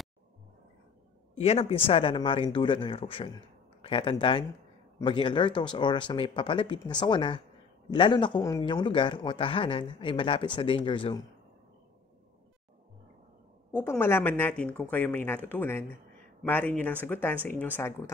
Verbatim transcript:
Iyan ang pinsala na maring dulot ng erosion. Kaya tandaan, maging alerto sa oras na may papalapit na sawana, lalo na kung ang inyong lugar o tahanan ay malapit sa danger zone. Upang malaman natin kung kayo may natutunan, maaari nyo nang sagutan sa inyong sagot